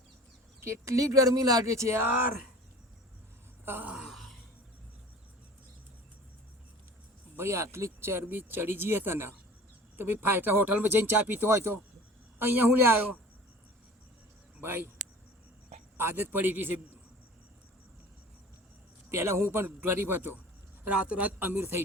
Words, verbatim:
કેટલી ગરમી લાગે છે યાર. ભાઈ આટલી ચરબી ચડી જઈએ તને તો ભાઈ ફાઇવ સ્ટાર હોટલમાં જઈને ચા પીતો હોય તો અહીંયા હું લે આવ્યો ભાઈ. આદત પડી ગઈ છે. પહેલાં હું પણ ગરીબ હતો, રાતો રાત અમીર થઈ